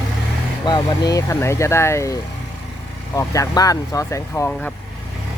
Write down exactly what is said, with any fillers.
ว่าวันนี้คันไหนจะได้ออกจากบ้านสอแสงทองครับ